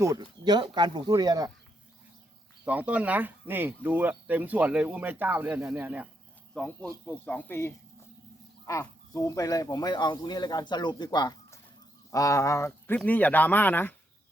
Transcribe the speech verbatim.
สูตรเยอะการปลูกทุเรียนอ่ะสองต้นนะนี่ดูเต็มส่วนเลยอู้แม่เจ้าเนี่ยเนี่ยเนี่ยสองปลูกปลูกสองปีอ่ะซูมไปเลยผมไม่เอาตรงนี้เลยการสรุปดีกว่าอ่าคลิปนี้อย่าดราม่านะ